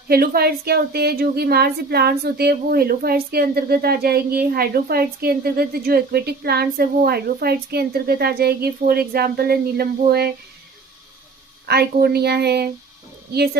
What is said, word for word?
Halophytes क्या होते हैं, जो कि मार्सी प्लांट्स होते हैं वो हेलोफाइट्स के अंतर्गत आ जाएंगे। हाइड्रोफाइट्स के अंतर्गत जो एक्वेटिक प्लांट्स है वो हाइड्रोफाइट्स के अंतर्गत आ जाएंगे। फॉर एग्जांपल है नीलंबो है, आइकोनिया है, ये सब